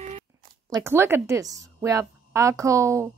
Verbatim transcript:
Like, look at this. We have alcohol,